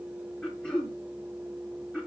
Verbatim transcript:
(no speech)